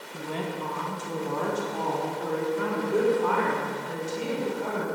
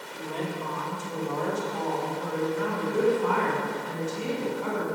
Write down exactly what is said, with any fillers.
He went on to a large hall where he found a good fire and a table covered